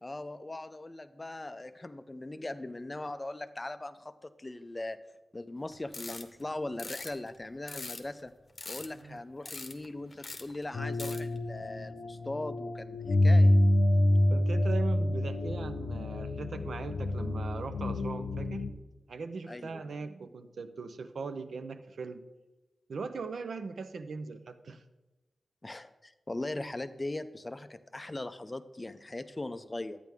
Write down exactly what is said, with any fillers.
اه واقعد اقول لك بقى لما كنا نيجي قبل ما ننام، اقعد اقول لك تعالى بقى نخطط لل... للمصيف اللي هنطلعه ولا الرحله اللي هتعملها من المدرسه، واقول لك هنروح النيل وانت تقول لي لا عايز اروح ال- الفسطاط، وكان حكايه. كنت انت دايما بتحكي لي عن رحلتك مع عيلتك لما رحت أسوان، فاكر؟ الحاجات دي شفتها ايوه. هناك وكنت بتوصفها لي كأنك في فيلم. دلوقتي والله الواحد مكسل ينزل حتى. والله الرحلات ديت بصراحه كانت احلى لحظات يعني حياتي وانا صغير.